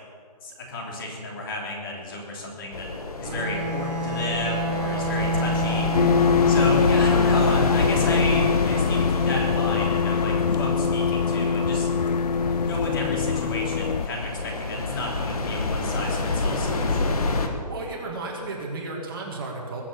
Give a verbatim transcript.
a conversation that we're having that is over something that is very important to them or is very touchy. So yeah, I don't know. I guess I, I just need to keep that in mind and know like who I'm speaking to and just go with every situation kind of expecting that it's not going to be a one size fits all solution. Well, it reminds me of the New York Times article